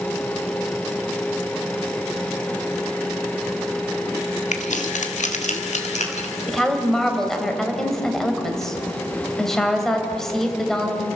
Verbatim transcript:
The Caliph marvelled at her elegance and eloquence. When Shahrazad perceived the dawn